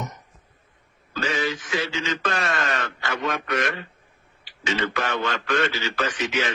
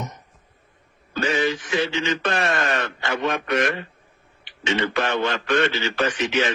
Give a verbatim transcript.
Mais c'est de ne pas avoir peur, de ne pas avoir peur, de ne pas céder à